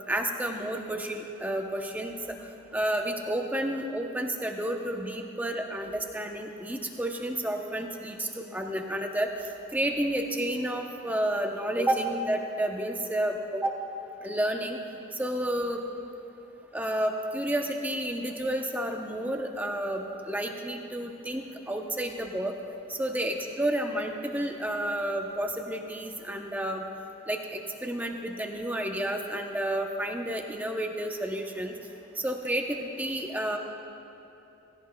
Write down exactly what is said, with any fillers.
ask a more question, uh, questions, uh, which open opens the door to deeper understanding. Each question often leads to an- another, creating a chain of uh, knowledge that uh, builds uh, learning. So uh, curiosity individuals are more uh, likely to think outside the box, so they explore a multiple uh, possibilities and uh, like experiment with the new ideas and uh, find the innovative solutions. So creativity uh,